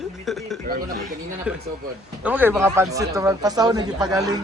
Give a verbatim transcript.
Wala ko na po, kanina na pagsugod. Ano kayo mga pansit naman? Pasaw na yung pagaling.